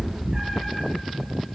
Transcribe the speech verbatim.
(no speech)